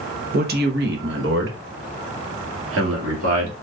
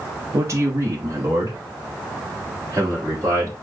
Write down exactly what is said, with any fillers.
"What do you read, my lord?" Hamlet replied,